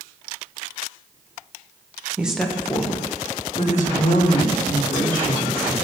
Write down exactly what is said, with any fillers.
He stepped forward with his warm and ingratiating